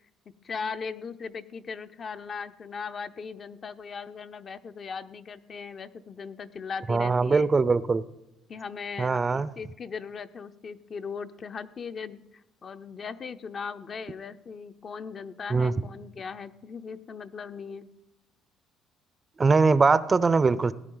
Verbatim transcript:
चाल एक दूसरे पे कीचड़ उछालना, चुनाव आते ही जनता को याद करना, वैसे तो याद नहीं करते हैं, वैसे तो जनता चिल्लाती हाँ हाँ, रहती है बिल्कुल बिल्कुल। कि हमें इस चीज हाँ की जरूरत है, उस चीज की, रोड से हर चीज है। और जैसे ही चुनाव गए वैसे ही कौन जनता है हम्म। कौन क्या है किसी चीज से मतलब नहीं है। नहीं नहीं, बात तो तूने बिल्कुल